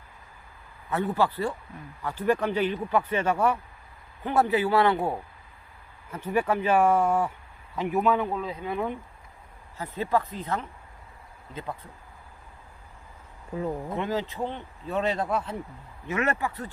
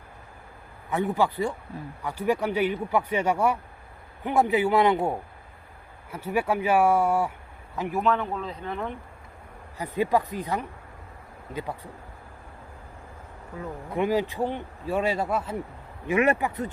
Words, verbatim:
아, 일곱 박스요? 응. 아, 두백 감자 일곱 박스에다가 홍감자 요만한 거 한 두백 감자 한 요만한 걸로 하면은 한 세 박스 이상? 네 박스? 별로. 그러면 총 열에다가 한 열네 박스